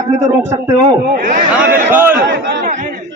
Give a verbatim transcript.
में तो रोक सकते हो। हाँ बिल्कुल।